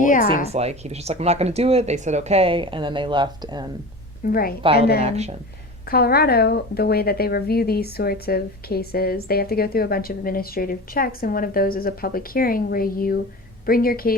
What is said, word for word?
Yeah. It seems like he was just like, I'm not going to do it. They said okay, and then they left and right. filed and then an action. Colorado, the way that they review these sorts of cases, they have to go through a bunch of administrative checks, and one of those is a public hearing where you bring your case